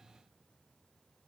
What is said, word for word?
(no speech)